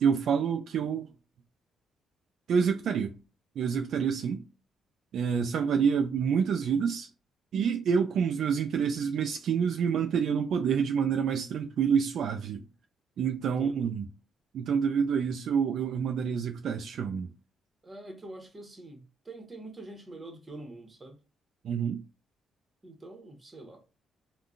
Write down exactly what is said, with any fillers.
Eu falo que eu, eu executaria. Eu executaria sim. É, salvaria muitas vidas. E eu, com os meus interesses mesquinhos, me manteria no poder de maneira mais tranquila e suave. Então, então devido a isso, eu, eu, eu mandaria executar esse homem. É que eu acho que assim, tem, tem muita gente melhor do que eu no mundo, sabe? Uhum. Então, sei lá.